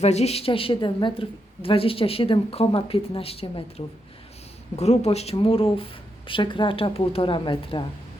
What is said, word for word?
dwadzieścia siedem metrów, dwadzieścia siedem przecinek piętnaście metrów. Grubość murów przekracza półtora metra.